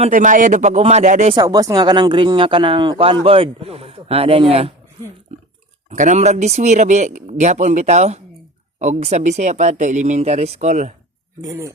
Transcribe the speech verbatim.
Tay maya do pag uma dai sa ubos nga kanang green nga kanang kuan bird. Ha den nga. Kanang murag diswi ra gihapon bitaw. Og sa Bisaya pa to elementary school. Dili.